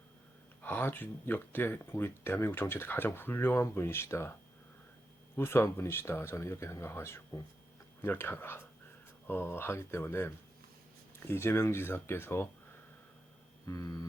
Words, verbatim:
아주 역대 우리 대한민국 정치에 가장 훌륭한 분이시다, 우수한 분이시다, 저는 이렇게 생각하시고 이렇게 하, 어, 하기 때문에 이재명 지사께서 음,